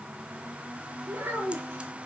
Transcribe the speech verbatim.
No.